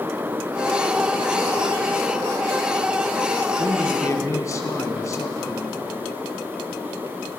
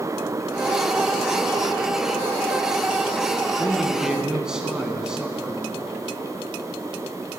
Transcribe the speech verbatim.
Woman gave no sign of suffering.